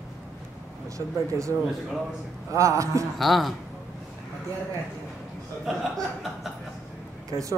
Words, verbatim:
अर्षद भाई कैसे हो? हाँ हाँ कैसे हो?